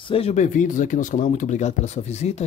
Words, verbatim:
Sejam bem-vindos aqui no nosso canal, muito obrigado pela sua visita.